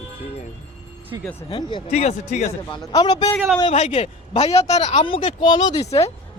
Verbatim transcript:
ঠিক আছে হ্যাঁ ঠিক আছে ঠিক আছে আমরা পেয়ে গেলাম এই ভাইকে। ভাইয়া তার আম্মুকে কলও দিছে